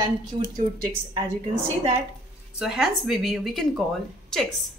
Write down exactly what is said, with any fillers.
and cute cute ticks, as you can see that. So hence baby we can call ticks.